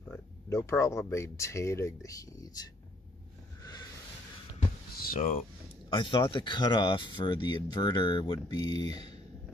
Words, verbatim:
but no problem maintaining the heat. So I thought the cutoff for the inverter would be